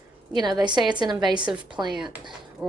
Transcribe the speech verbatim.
you know, they say it's an invasive plant,